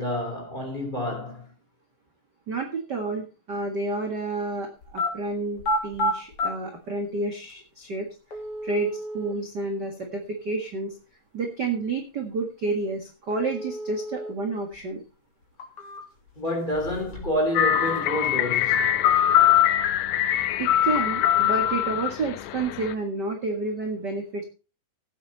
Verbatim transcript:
the only path. Not at all. Uh, they are uh, apprentice, uh, apprenticeships, trade schools, and uh, certifications that can lead to good careers. College is just uh, one option. But doesn't college open more doors? It can, but it also expensive and not everyone benefits